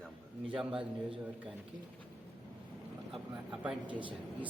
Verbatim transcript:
నిజామాబాద్ నియోజకవర్గానికి అపాయింట్ చేశారు. ఈ